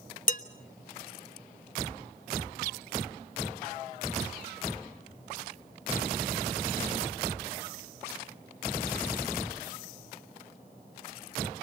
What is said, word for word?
(no speech)